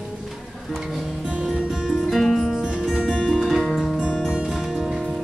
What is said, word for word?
(no speech)